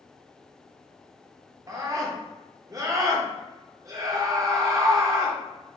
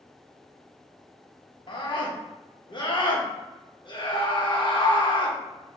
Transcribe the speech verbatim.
(no speech)